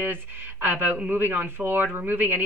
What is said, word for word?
is about moving on forward, removing any